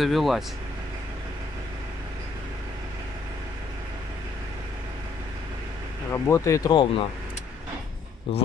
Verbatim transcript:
завелась. Работает ровно.